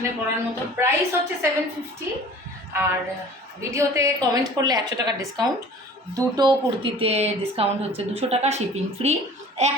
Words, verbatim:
পরার মতো। প্রাইস হচ্ছে সেভেন ফিফটি, আর ভিডিওতে কমেন্ট করলে একশো টাকা ডিসকাউন্ট। দুটো কুর্তিতে ডিসকাউন্ট হচ্ছে দুশো টাকা, শিপিং ফ্রি।